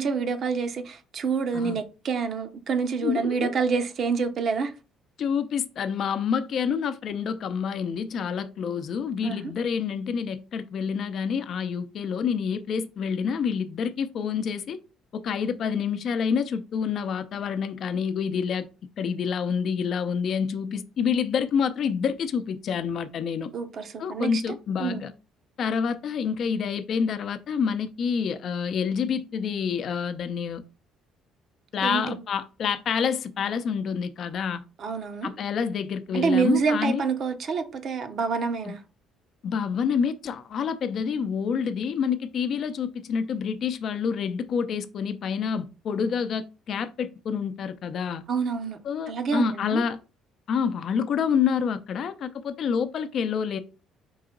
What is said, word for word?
Video call చేసి చూడు నేను ఎక్కాను ఇక్కడ నుంచి చూడని వీడియో కాల్ చేసి చేంజ్ చూపిలేదా? చూపిస్తాను. మా అమ్మకి అను నా ఫ్రెండ్ ఒక అమ్మాయింది చాలా క్లోజు. ఆహా! వీళ్ళిద్దరు ఏంటంటే నేను ఎక్కడికి వెళ్ళినా గానీ ఆ యూకేలో నేను ఏ ప్లేస్‌కి వెళ్ళినా వీళ్ళిద్దరికీ ఫోన్ చేసి ఒక ఐదు, పది నిమిషాలైనా చుట్టూ ఉన్న వాతావరణం కానీ, ఇగో ఇది ఇలా ఇక్కడ ఇది ఇలా ఉంది, ఇలా ఉంది అని చూపిస్ వీళ్ళిద్దరికి మాత్రం ఇద్దరికీ చూపిచ్చా అనమాట నేను. సూపర్. So, super. నెక్స్ట్? కొంచెం హ్మ్. బాగా. తర్వాత ఇంకా ఇది అయిపోయిన తర్వాత మనకి ఆహ్, ఎల్‌జిబిత్‌ది ఆహ్, దాన్ని ప్లా ఏంటి? పా ప్లా ప్యాలెస్, ప్యాలెస్ ఉంటుంది కదా! అవునవును. ఆ ప్యాలెస్ దగ్గరికి అంటే వెళ్ళాము. మ్యూజియం కానీ టైప్ అనుకోవచ్చా? లేకపోతే భవనమేనా? భవనమే చాలా పెద్దది. ఓల్డ్‌ది. మనకి టీవీలో చూపించినట్టు బ్రిటిష్ వాళ్ళు రెడ్ కోటేసుకొని పైన పొడుగగా క్యాప్ పెట్టుకొని ఉంటారు కదా! అవునవును. సో అలాగే ఆ! ఉందా? అలా ఆ! వాళ్ళు కూడా ఉన్నారు అక్కడ. కాకపోతే లోపలికి ఎలో లేదు.